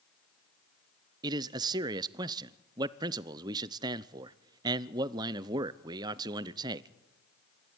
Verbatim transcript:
It is a serious question what principles we should stand for, and what line of work we ought to undertake.